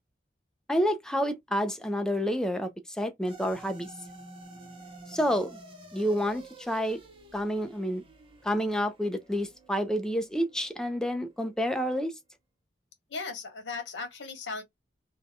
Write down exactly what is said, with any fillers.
I like how it adds another layer of excitement to our hobbies. So, do you want to try coming, I mean, coming up with at least five ideas each and then compare our list? Yes, that's actually sound.